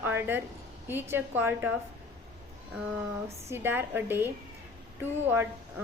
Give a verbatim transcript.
order each a quart of uh, cider a day, two or uh,